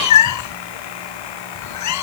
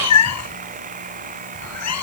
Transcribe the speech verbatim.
(no speech)